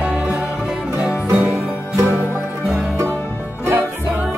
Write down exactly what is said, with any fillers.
(no speech)